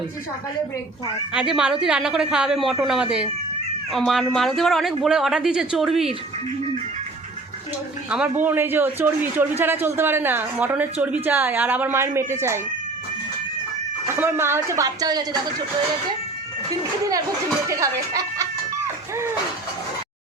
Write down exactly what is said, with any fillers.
সকালে ব্রেকফাস্ট আজকে মালতী রান্না করে খাওয়াবে মটন আমাদের। মালতী আবার অনেক বলে অর্ডার দিয়েছে চর্বির। আমার বোন এই যে চর্বি চর্বি ছাড়া চলতে পারে না, মটনের চর্বি চাই আর আবার মায়ের মেটে চাই। আমার মা হচ্ছে বাচ্চা হয়ে গেছে, দেখো ছোট হয়ে গেছে, তিন দিন আর বলছে মেটে খাবে।